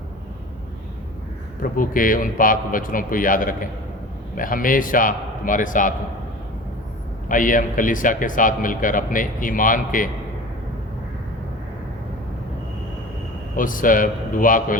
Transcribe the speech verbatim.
प्रभु के उन पाक वचनों को याद रखें, मैं हमेशा तुम्हारे साथ हूँ। आइए हम कलीसिया के साथ मिलकर अपने ईमान के उस दुआ को